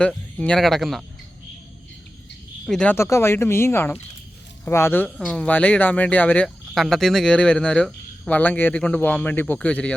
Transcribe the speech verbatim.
ഇങ്ങനെ കിടക്കുന്ന ഇതിനകത്തൊക്കെ വൈകിട്ട് മീൻ കാണും. അപ്പോൾ അത് വലയിടാൻ വേണ്ടി അവർ കണ്ടത്തിൽ നിന്ന് കയറി വരുന്നവർ വള്ളം കയറ്റിക്കൊണ്ട് പോകാൻ വേണ്ടി പൊക്കി വെച്ചിരിക്കുക.